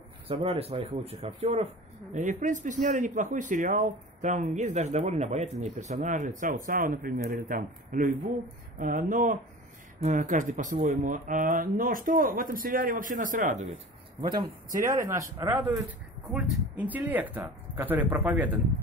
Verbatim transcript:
Собрали своих лучших актеров. И, в принципе, сняли неплохой сериал. Там есть даже довольно обаятельные персонажи. Цао Цао, например, или там Люй Бу. Но каждый по-своему. Но что в этом сериале вообще нас радует? В этом сериале нас радует культ интеллекта, который проповедан